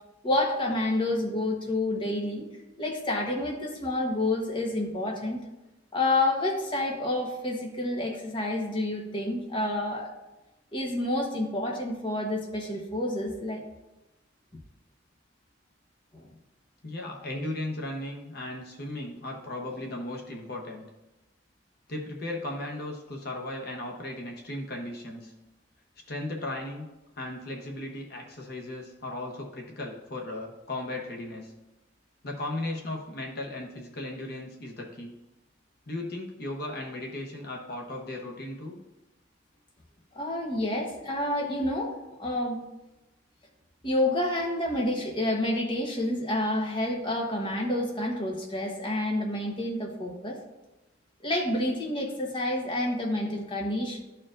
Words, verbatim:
what commandos go through daily. Like starting with the small goals is important. Uh, which type of physical exercise do you think uh, is most important for the special forces? Like, Yeah, endurance running and swimming are probably the most important. They prepare commandos to survive and operate in extreme conditions. Strength training and flexibility exercises are also critical for uh, combat readiness. The combination of mental and physical endurance is the key. Do you think yoga and meditation are part of their routine too? uh, yes, uh, you know. Um, Yoga and the medita- uh, meditations uh, help uh, commandos control stress and maintain the focus, like breathing exercise and the mental condition.